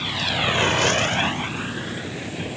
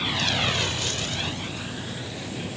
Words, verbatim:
(no speech)